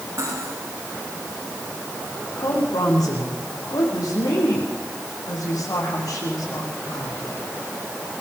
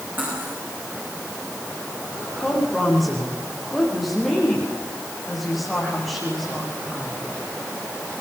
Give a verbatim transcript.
Confronting. Goodness me, as you saw how she was on.